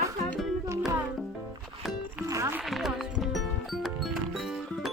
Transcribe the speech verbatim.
আশা করি তোমরা